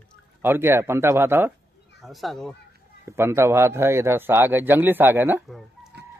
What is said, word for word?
और क्या है? पंता भात और साग हो। पंता भात है, इधर साग है, जंगली साग है ना।